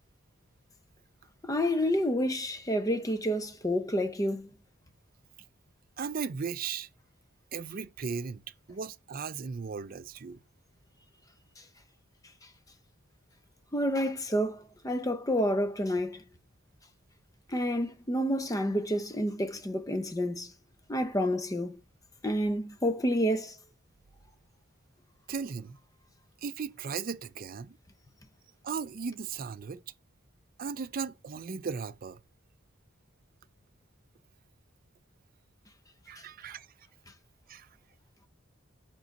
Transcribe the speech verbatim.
I really wish every teacher spoke like you. And I wish every parent was as involved as you. Alright, sir. I'll talk to Aurav tonight. And no more sandwiches in textbook incidents. I promise you. And hopefully, yes. Tell him if he tries it again, I'll eat the sandwich and return only the wrapper.